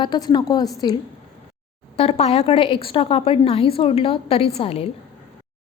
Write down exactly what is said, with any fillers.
त्यातच नको असतील तर पायाकडे एक्स्ट्रा कापड नाही सोडलं तरी चालेल.